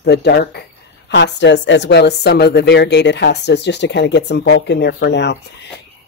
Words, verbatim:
the dark hostas as well as some of the variegated hostas, just to kind of get some bulk in there for now.